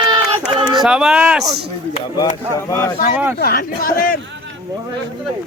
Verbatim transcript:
সাবাস সাবাস সাবাস